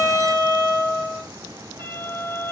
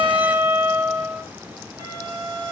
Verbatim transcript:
(no speech)